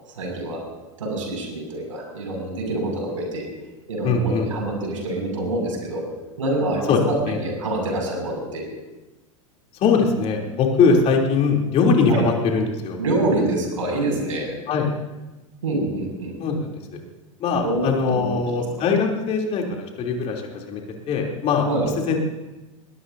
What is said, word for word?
最近は楽しい趣味というか、いろんなできることが増えて、いろんなものにハマってる人いると思うんですけど、何かありますそうですか？ね。ハマってらっしゃるものって。そうですね。僕、最近料理にハマってるんですよ。料理ですか、いいですね。はい。うんうんうん。そうなんです。まあ、あおお、どんな感じですの、か？大学生時代から一人暮らし始めてて、まあ、はい。必然